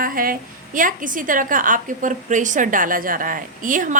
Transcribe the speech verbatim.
है या किसी तरह का आपके ऊपर प्रेशर डाला जा रहा है, ये हमारा